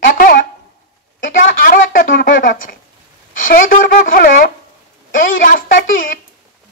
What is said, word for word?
এখন এটার আরো একটা দুর্ভোগ আছে। সেই দুর্ভোগ হলো এই রাস্তাটির